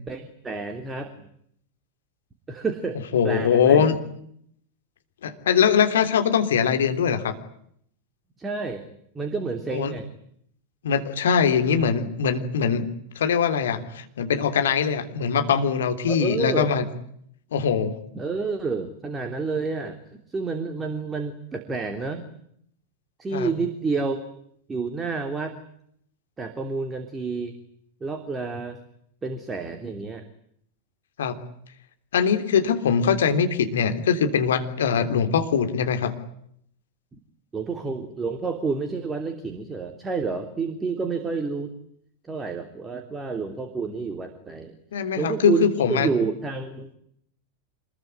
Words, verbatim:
แบแสนครับ โอ้โห แปลกไหม อะ แล้ว แล้วค่าเช่าก็ต้องเสียรายเดือนด้วยเหรอครับ? ใช่ มันก็เหมือนเซโอ๊๊งย ไง เหมือน ใช่ อย่างงี้เหมือน เหมือน เหมือน เขาเรียกว่าอะไรอะ เหมือนเป็น Organize เลยอะ เหมือนมาประมูลเอาทเี่ แล้วก็มา ออ โอ้โฮ เออ ขนาดนั้นเลยอะ ซึ่งมัน มัน มันแปลก ๆ เนาะ ที่ครับ นิดเดียวอยู่หน้าวัด แต่ประมูลกันทีล็อกละเป็นแสน อย่างเงี้ย ครับ อันนี้คือถ้าผมเข้าใจไม่ผิดเนี่ย ก็คือเป็นวัด เอ่อ หลวงพ่อคูนใช่ไหมครับ? หลวงพ่อคู หลวงพ่อคูนไม่ใช่วัดไร่ขิงไม่ใช่เหรอ? ใช่เหรอ? พี่ พี่ก็ไม่ค่อยรู้เท่าไรหรอกว่า ว่าหลวงพ่อคูนนี่อยู่วัดไหน ใช่ไหมครับ? หลวงพ่อคคืูอ น คือผมอะ อยู่ทาง